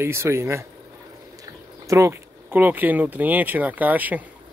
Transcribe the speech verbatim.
É isso aí, né? Troque, coloquei nutriente na caixa.